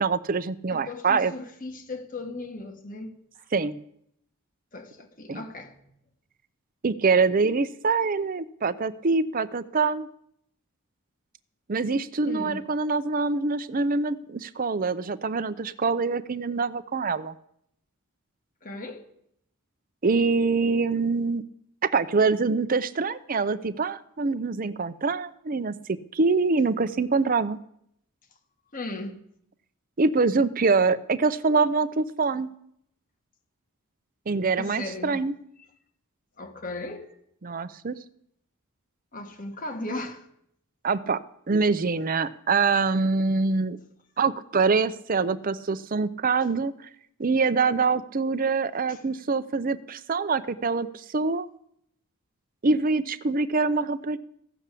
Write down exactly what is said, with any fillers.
Na altura a gente tinha Não podes ser Wi-Fi. eu- surfista todo nhanhoso, né? Sim, Pois, já percebi. sim. Ok. E que era da Ericeira, patati, patatá. Mas isto tudo não era Hum. quando nós andávamos nas- na, mesma escola. Ela já estava noutra escola e eu é que ainda andava com ela. Ok. E. hum, Epá, aquilo era tudo muito estranho. Ela tipo, ah, vamos nos encontrar e não sei o quê, e nunca se encontrava. Hum. E depois o pior é que eles falavam ao telefone. Ainda era A mais sério? estranho, Ok. não achas? Acho um bocado, já. Ah pá, imagina, hum, ao que parece, ela passou-se um bocado e a dada altura ah, começou a fazer pressão lá com aquela pessoa e veio descobrir que era uma rapariga.